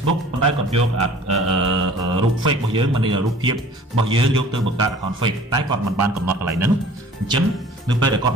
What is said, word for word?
Facebook តែគាត់យករូប fake របស់យើងមកនេះរូបភាពរបស់យើងយកទៅបង្កើត account fake តែគាត់មិនបានកំណត់កន្លែងហ្នឹងអញ្ចឹងនៅពេលដែលគាត់